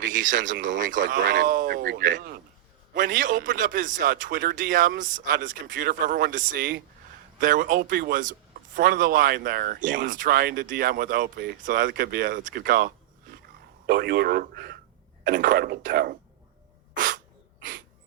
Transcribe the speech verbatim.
He sends him the link like oh, Brennan every day. Mm. When he opened up his uh, Twitter D Ms on his computer for everyone to see, there Opie was front of the line there. Yeah. He was trying to D M with Opie, so that could be it. That's a good call. So you were an incredible talent.